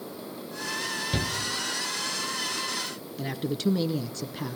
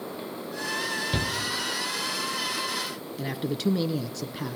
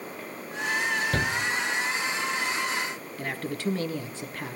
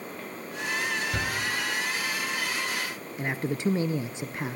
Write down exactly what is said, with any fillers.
And after the two maniacs had passed,